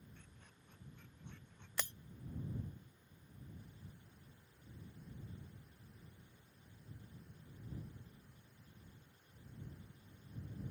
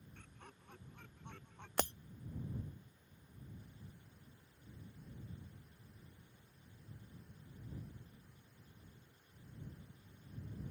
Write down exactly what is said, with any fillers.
(no speech)